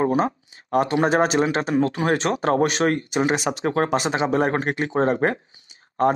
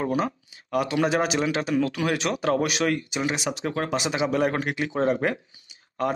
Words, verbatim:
করবো না। আর তোমরা যারা চ্যানেলটাতে নতুন হয়েছো তারা অবশ্যই চ্যানেলটাকে সাবস্ক্রাইব করে পাশে থাকা বেল আইকনটাকে ক্লিক করে রাখবে। আর